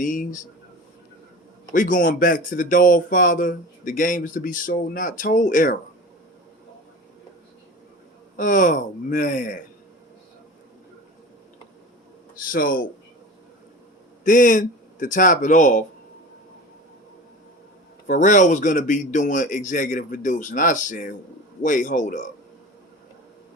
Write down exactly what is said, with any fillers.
We going back to the Dogfather, the game is to be sold, not told era. Oh, man. So, then, to top it off, Pharrell was going to be doing executive producing. I said, wait, hold up.